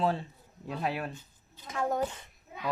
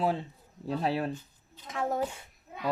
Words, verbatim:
Mon, yun ha yun. Kalot.